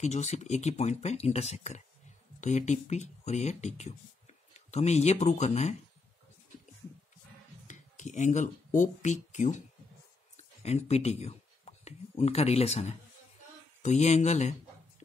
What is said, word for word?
कि जो सिर्फ एक ही पॉइंट पे इंटरसेक्ट करे। तो ये टी पी और ये टी क्यू। तो हमें ये प्रूव करना है कि angle O P Q and P T Q, ठीक है, उनका रिलेशन है। तो ये एंगल है